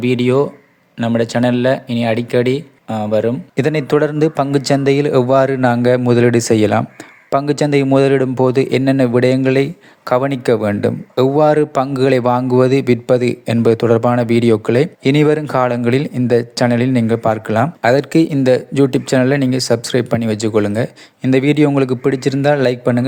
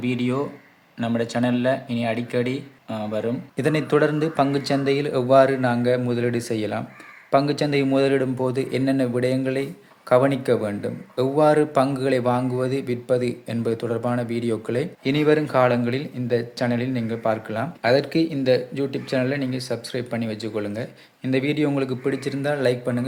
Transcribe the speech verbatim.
Video நம்முடைய சேனலில் இனி அடிக்கடி வரும். இதனைத் தொடர்ந்து பங்குச்சந்தையில் எவ்வாறு நாங்கள் முதலீடு செய்யலாம், பங்குச்சந்தை முதலிடும் போது என்னென்ன விடயங்களை கவனிக்க வேண்டும், எவ்வாறு பங்குகளை வாங்குவது விற்பது என்பது தொடர்பான வீடியோக்களை இனிவரும் காலங்களில் இந்த சேனலில் நீங்கள் பார்க்கலாம். அதற்கு இந்த யூடியூப் சேனலை நீங்கள் சப்ஸ்கிரைப் பண்ணி வச்சுக்கொள்ளுங்கள். இந்த வீடியோ உங்களுக்கு பிடிச்சிருந்தால் லைக் பண்ணுங்கள்.